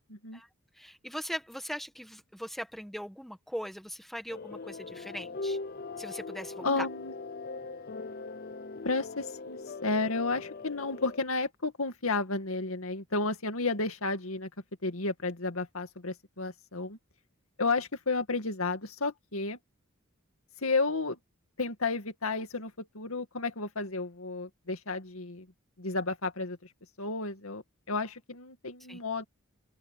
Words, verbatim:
Uhum. E você você acha que v você aprendeu alguma coisa, você faria alguma coisa diferente? Se você pudesse voltar? Olha, pra ser sincera, eu acho que não, porque na época eu confiava nele, né, então, assim, eu não ia deixar de ir na cafeteria pra desabafar sobre a situação. Eu acho que foi um aprendizado, só que, se eu tentar evitar isso no futuro, como é que eu vou fazer? Eu vou deixar de desabafar para as outras pessoas? Eu eu acho que não tem Sim. modo.